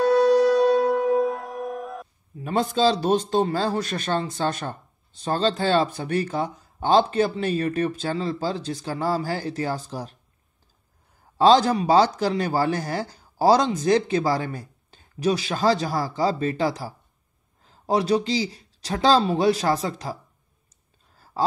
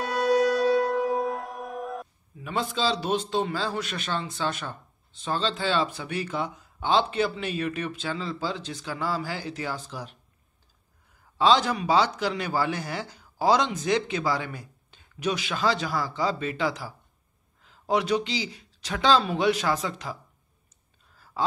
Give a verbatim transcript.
नमस्कार दोस्तों, मैं हूं शशांक साशा। स्वागत है आप सभी का आपके अपने यूट्यूब चैनल पर जिसका नाम है इतिहासकार। आज हम बात करने वाले हैं औरंगजेब के बारे में, जो शाहजहां का बेटा था और जो कि छठा मुगल शासक था।